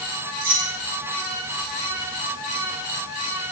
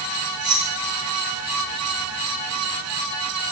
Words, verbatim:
(no speech)